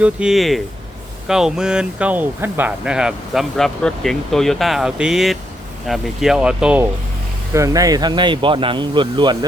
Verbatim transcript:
อยู่ที่ เก้าหมื่นเก้าพัน บาทนะครับสำหรับรถเก๋ง Toyota Altis มีเกียร์ออโต้เครื่องในทั้งในเบาะหนังล้วนๆ